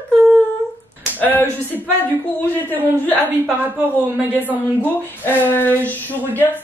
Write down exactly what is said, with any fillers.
Euh, je sais pas du coup où j'étais rendue. Ah oui, par rapport au magasin Mongo, euh, je regarde